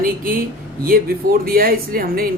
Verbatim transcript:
यानी कि ये बिफोर दिया है इसलिए हमने